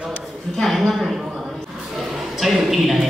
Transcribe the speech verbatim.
그렇게 안 생각하는 경우가 많아요. 자기 느낌이 나네요.